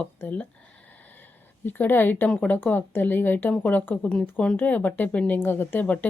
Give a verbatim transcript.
ಆಗ್ತಾಯಿಲ್ಲ. ಈ ಕಡೆ ಐಟಮ್ ಕೊಡೋಕ್ಕೂ ಆಗ್ತಾಯಿಲ್ಲ. ಈಗ ಐಟಮ್ ಕೊಡೋಕ್ಕೆ ನಿಂತ್ಕೊಂಡ್ರೆ ಬಟ್ಟೆ ಪೆಂಡಿಂಗ್ ಆಗುತ್ತೆ. ಬಟ್ಟೆ